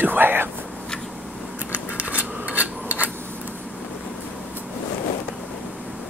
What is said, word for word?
do have.